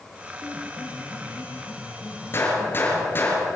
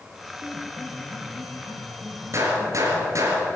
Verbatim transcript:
(no speech)